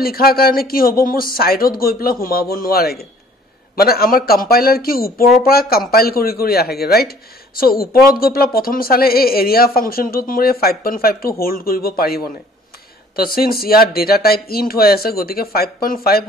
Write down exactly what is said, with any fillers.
লিখাৰ কাৰণে কি হ'ব মোৰ সাইডত গৈ পেলা হুমাব নোৱাৰেগে মানে আমাৰ কম্পাইলাৰ কি ওপৰৰ পৰা কম্পাইল কৰি কৰি আহেগে ৰাইট সো ওপৰত গৈ পেলা প্ৰথম চালে এই এৰিয়া ফাংচনটোত মোৰ এই five point five টো হোল্ড কৰিব পাৰিবনে তো সিন্স ইয়াৰ ডেটা টাইপ ইন্ট হৈ আছে গতিকে five point five